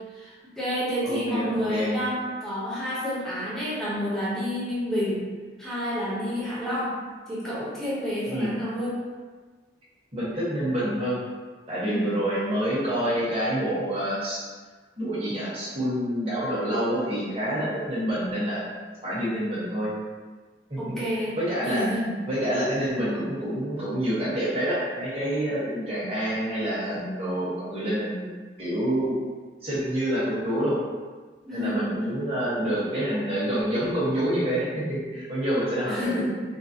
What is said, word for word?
Ok, thế thì Ok, mọi ok. người đang có hai phương án ấy, là một là đi Ninh Bình, hai là đi Hạ Long. Thì cậu thiên về phương án Ừ, nào hơn? mình thích Ninh Bình hơn. Tại vì vừa rồi mới coi cái bộ ờ, s- bộ gì nhỉ? School đảo đầu lâu á, thì khá là thích Ninh Bình nên là phải đi Ninh Bình thôi. Ok, với cả thế là với cả là cái Ninh Bình cũng cũng cũng nhiều cảnh đẹp phết á, mấy cái ờ, cung Tràng An hay là hình đồ mọi người lên hình kiểu xinh như là công chúa luôn, nên là mình cũng muốn ờ, được cái hình ờ, gần giống công chúa như thế. Bao nhiêu mình sẽ là hoàng tử.